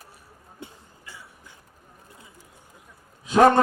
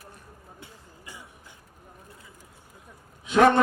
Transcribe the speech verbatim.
সংগ্রাম